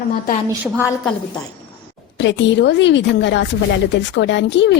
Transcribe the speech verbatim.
మాతాన్ని శుభాలు కలుగుతాయి. ప్రతిరోజు ఈ విధంగా రాశి ఫలాలు తెలుసుకోవడానికి